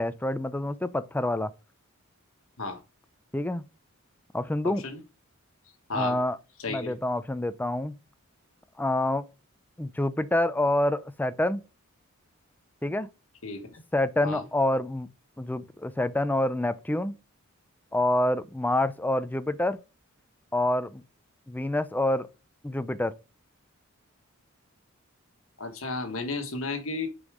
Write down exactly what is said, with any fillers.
Asteroid मतलब समझते हो, पत्थर वाला। हाँ। ठीक है, ऑप्शन दूं? ऑप्शन। हाँ। आ, मैं चाहिए। देता हूँ, ऑप्शन देता हूँ। आ, जुपिटर और सैटर्न। ठीक है, ठीक है। सैटर्न हाँ। और म- जु सैटर्न और नेपट्यून, और मार्स और जुपिटर, और वीनस और जुपिटर। अच्छा, मैंने सुना है कि